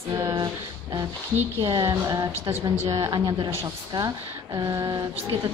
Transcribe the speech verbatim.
Z Pchnikiem czytać będzie Ania Dereszowska. Wszystkie te